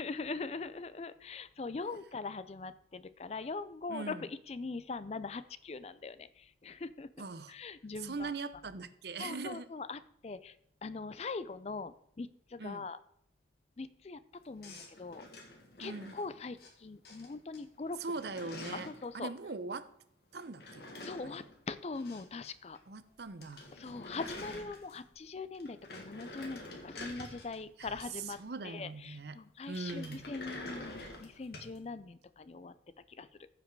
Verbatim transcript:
そう、よんから始まってるから、よん、ご、ろく、いち、に、さん、なな、はち、きゅうなんだよね。順番そんなにあったんだっけ？そうそうそう、あって、あの、最後のみっつが、うん、みっつやったと思うんだけど、結構最近、うん、本当にご、ろくそうだよね。そうそうそう、あれもう終わったんだっけ？そう、終わったと思う、確か。終わったんだ。そう、始まりはもうはちじゅうねんだいとかななじゅうねんだいとか、そんな時代から始まって、そうだよね、最終にせんじゅうなんねんとかに終わってた気がする。